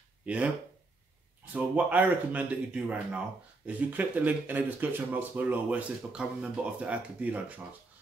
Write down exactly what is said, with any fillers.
Yeah. So what I recommend that you do right now is you click the link in the description box below where it says become a member of the Akadila Trust.